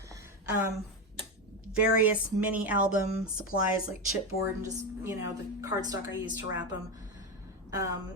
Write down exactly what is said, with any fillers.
um, various mini album supplies like chipboard and just, you know, the cardstock I use to wrap them. Um,